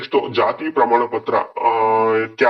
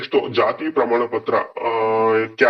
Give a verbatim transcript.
next ಜಾತಿ ಪ್ರಮಾಣ ಪತ್ರ